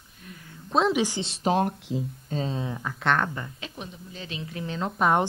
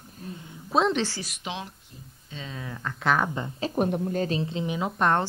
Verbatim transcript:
Quando esse estoque uh, acaba, é quando a mulher entra em menopausa.